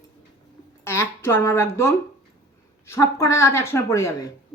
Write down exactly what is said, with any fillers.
এক চড় মারবো একদম, সব কটা দাঁত একসঙ্গে পড়ে যাবে।